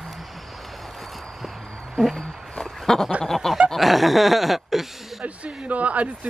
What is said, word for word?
Shit, you know, I just